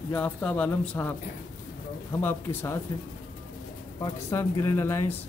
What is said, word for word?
या आफ्ताब आलम साहब, हम आपके साथ हैं। Pakistan green alliance